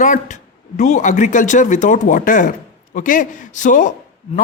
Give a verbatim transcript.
not do agriculture without water. Okay, so